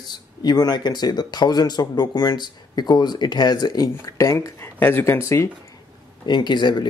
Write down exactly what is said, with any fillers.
even I can say the thousands of documents, because it has an ink tank. As you can see, ink is available.